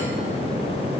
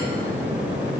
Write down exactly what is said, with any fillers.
(no speech)